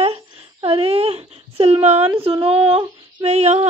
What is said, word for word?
अरे सलमान सुनो, मैं यहाँ